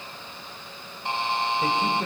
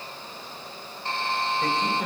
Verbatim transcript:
Peki